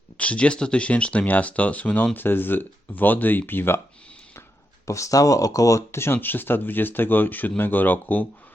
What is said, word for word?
trzydziestotysięczne miasto słynące z wody i piwa. Powstało około tysiąc trzysta dwudziestego siódmego roku